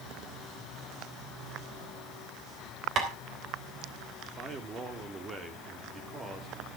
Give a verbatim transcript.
I am wrong on the way because